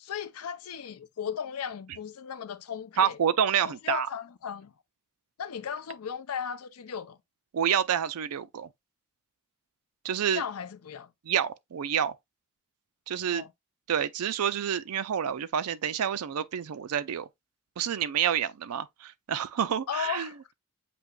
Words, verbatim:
所以它既活动量不是那么的充沛，它活动量很大。常常，那你刚刚说不用带它出去遛狗？我要带它出去遛狗，就是要还是不要？要，我要，就是、哦、对，只是说就是因为后来我就发现，等一下为什么都变成我在遛？不是你们要养的吗？然后，哦、